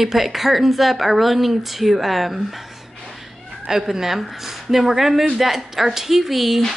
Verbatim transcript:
We put curtains up. I really need to um, open them. Then we're gonna move that our T V